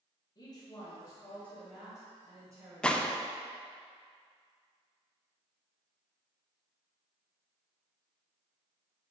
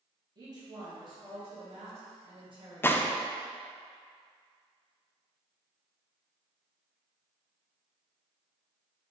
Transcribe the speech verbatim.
Each one was called to the mat and interrogated.